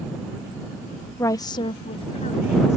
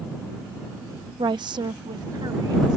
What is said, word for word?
Rice served with curry is